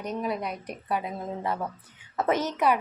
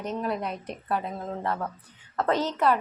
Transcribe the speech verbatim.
കാര്യങ്ങളിലായിട്ട് കടങ്ങളുണ്ടാവാം. അപ്പോൾ ഈ കട